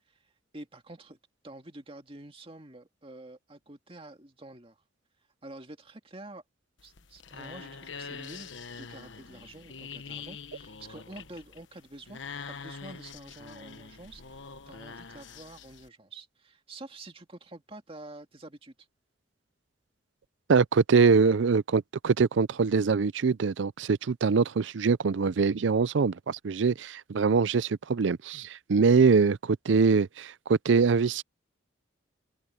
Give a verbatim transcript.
Et par contre, tu as envie de garder une somme euh, à côté à, dans l'heure. Alors, je vais être très clair. Pour moi, je trouve que c'est mieux de garder de l'argent en tant qu'argent. Parce qu'en cas de besoin, tu as besoin de cet argent en urgence, tu as envie de l'avoir en urgence. Sauf si tu ne contrôles pas ta, tes habitudes. Euh, Côté, euh, con- côté contrôle des habitudes, euh, donc c'est tout un autre sujet qu'on doit vérifier ensemble parce que j'ai vraiment j'ai ce problème. Mais euh, côté, côté investissement,